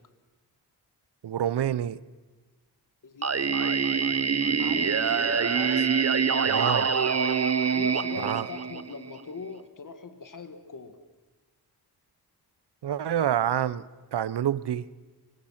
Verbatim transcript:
وروماني. اه اه احمد لما تروح تروح بحيرة الكون. ايوه يا عم بتاع الملوك دي.